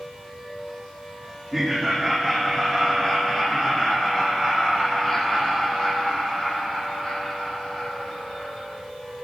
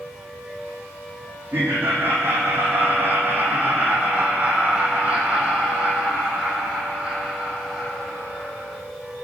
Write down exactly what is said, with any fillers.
(no speech)